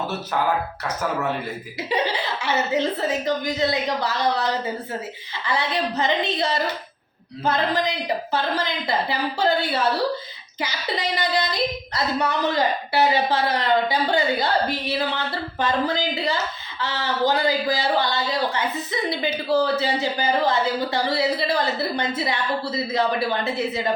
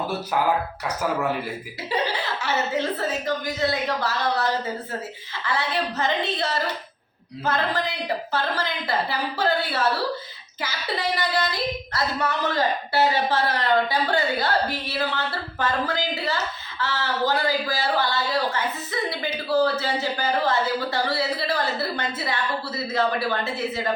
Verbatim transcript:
చాలా కష్టాలు పడాలి అయితే అది తెలుస్తుంది, ఇంకా ఫ్యూచర్ లో ఇంకా బాగా బాగా తెలుస్తుంది. అలాగే Bharani garu permanent permanent temporary కాదు, క్యాప్టెన్ అయినా కానీ అది మామూలుగా టెంపరీగా, ఈయన మాత్రం పర్మనెంట్ గా ఓనర్ అయిపోయారు. అలాగే ఒక అసిస్టెంట్ ని పెట్టుకోవచ్చు అని చెప్పారు, అదేమో తను, ఎందుకంటే వాళ్ళిద్దరికి మంచి ర్యాప్ కుదిరింది కాబట్టి వంట చేసేటప్పుడు